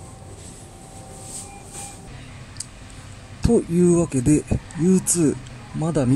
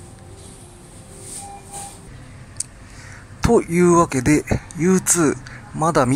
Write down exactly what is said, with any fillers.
というわけで ユーツー まだ見